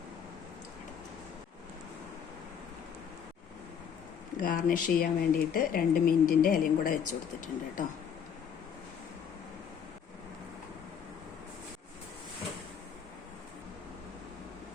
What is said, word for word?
Garnish ചെയ്യാൻ വേണ്ടിയിട്ട് രണ്ട് മിൻറ്റിൻ്റെ ഇലയും കൂടെ വെച്ച് കൊടുത്തിട്ടുണ്ട് കേട്ടോ.